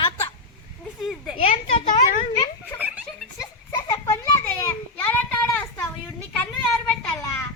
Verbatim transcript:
Ata. This is the. ఏం చదవాలి? సే సే పనిలేదే. ఎవరట ఆడ వస్తావు? ఇన్ని కన్ను ఎవరు పెట్టాలా?